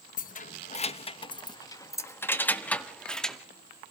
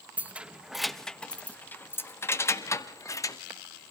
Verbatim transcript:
(no speech)